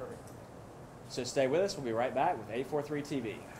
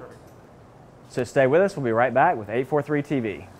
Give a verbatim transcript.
So stay with us. We'll be right back with eight four three T V.